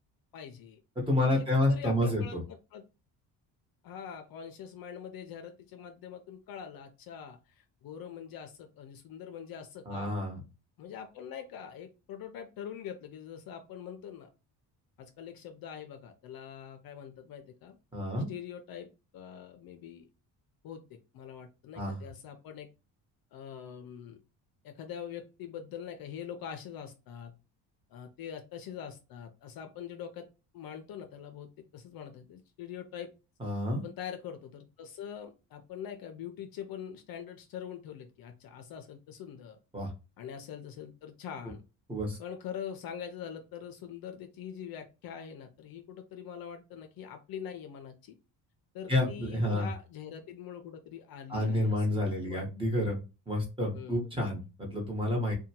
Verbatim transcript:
पाहिजे. तर तुम्हाला म्हणजे तेव्हा कुठेतरी आपल्याला समज येतो. कळत-नकळत हां, कॉन्शियस माइंडमध्ये जाहिरातीच्या माध्यमातून कळालं, अच्छा गोरं म्हणजे असं, म्हणजे सुंदर म्हणजे असं का? हां. म्हणजे आपण नाही का एक प्रोटोटाइप ठरवून घेतलं, की जसं आपण म्हणतो ना, आजकाल एक शब्द आहे बघा, त्याला काय म्हणतात माहिती आहे का? हां. स्टिरियोटाइप अ, मे बी बहुतेक मला वाटतं नाही का, ते हां. असं आपण एक अं, एखाद्या व्यक्तीबद्दल नाही का, हे लोकं असेच असतात, अ, ते तसेच असतात, असं आपण जे डोक्यात मांडतो ना, त्याला बहुतेक तसंच म्हणत आहे. स्टिरियोटाइप हां. आपण तयार करतो. तर तसं आपण नाही का ब्युटीचे पण स्टँडर्ड्स ठरवून ठेवलेत, की अच्छा असं असेल तर सुंदर वाह! आणि असेल तसेल तर खूप छान. खूपच. पण खरं सांगायचं झालं तर सुंदरतेची ही जी व्याख्या आहे ना, तर ही कुठेतरी मला वाटतं ना, की आपली नाहीये मनाची. तर हे ती आपले ह्या हां. जाहिरातींमुळे कुठेतरी आली आज आहे, निर्माण असं मला तरी झालेली आहे. वाटतं. अगदी खरं. मस्त. खूप हं. छान. मतलब तुम्हाला माहिती